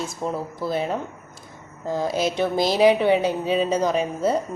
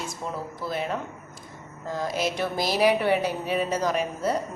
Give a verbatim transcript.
Teaspoon ഉപ്പ് വേണം. ഏറ്റവും മെയിനായിട്ട് വേണ്ട ഇൻഗ്രീഡിയൻ്റ് എന്ന് പറയുന്നത്